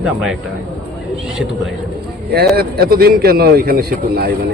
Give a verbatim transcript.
আমরা একটা সেতু করাই। এতদিন কেন এখানে সেতু নাই? মানে